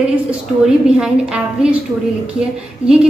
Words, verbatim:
There is a story behind every story लिखी है ये